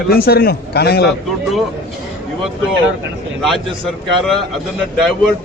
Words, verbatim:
ದುಡ್ಡು ಇವತ್ತು ರಾಜ್ಯ ಸರ್ಕಾರ ಅದನ್ನ ಡೈವರ್ಟ್